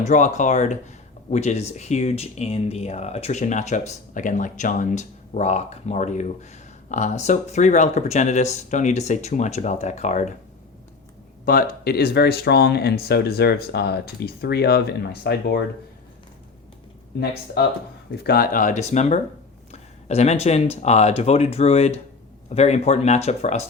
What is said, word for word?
Draw a card, which is huge in the uh, attrition matchups, again, like Jund, Rock, Mardu. Uh, so three Relic of Progenitus, don't need to say too much about that card. But it is very strong and so deserves uh, to be three of in my sideboard. Next up, we've got uh, Dismember. As I mentioned, uh, Devoted Druid, a very important matchup for us